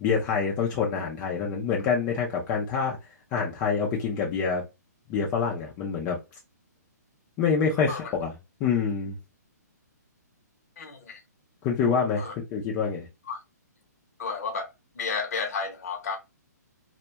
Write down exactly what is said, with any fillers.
เบียร์ไทยต้องชนอาหารไทยเท่านั้นเหมือนกันในทางกลับกันถ้าอาหารไทยเอาไปกินกับเบียร์เบียร์ฝรั่งอ่ะมันเหมือนแบบไม่ไม่ค่อยเข้าอ่ะอืมอืมคุณฟิลว่าไหมคุณฟิลคิดว่าไงด้วยว่าแบบเบียร์เบียร์ไทยเหมาะกับ